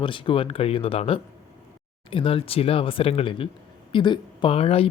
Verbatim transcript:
വിമർശിക്കുവാൻ കഴിയുന്നതാണ്. എന്നാൽ ചില അവസരങ്ങളിൽ ഇത് പാഴായി